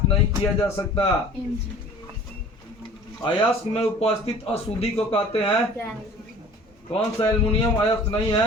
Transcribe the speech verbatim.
नहीं किया जा सकता। अयस्क में उपस्थित अशुद्धि को कहते हैं। कौन सा एल्युमिनियम अयस्क नहीं है?